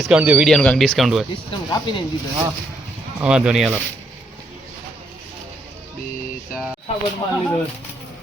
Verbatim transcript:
discount દો વિડિયોનું કાંઈ discount હોય ડિસ્કાઉન્ટ આપીને દીધો હા વાંધો નહીં હાલો બે ચાર સાબન માં લીધો